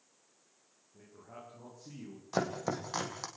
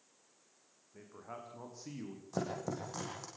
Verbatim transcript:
May perhaps not see you again.